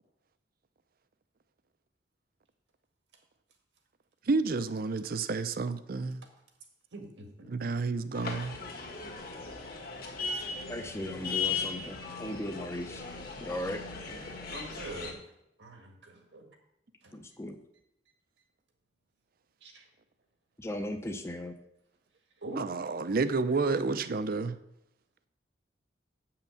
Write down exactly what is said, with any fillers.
He just wanted to say something. Now he's gone. Actually, I'm doing something. I'm good, Maurice. You all right? I'm good. I'm good. That's good. John, don't piss me off. Oh, nigga, what? What you gonna do?